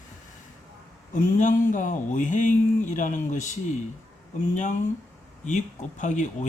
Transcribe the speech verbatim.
음량과 오행이라는 것이 음량 이 곱하기